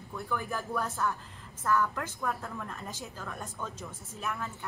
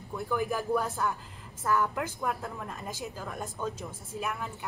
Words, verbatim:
Kung ikaw ay gagawa sa, sa first quarter mo ng alas siyete o alas otso, sa silangan ka,